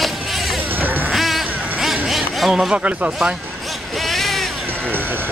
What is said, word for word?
А ну на два колеса стань.